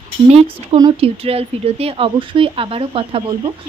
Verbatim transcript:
Next কোনো tutorial ভিডিওতে অবশ্যই আবারও কথা বলবো।